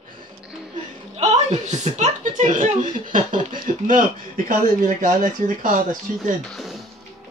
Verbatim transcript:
Oh, you spat potato! No, you can't hit me like that. Let's do the card. That's cheating.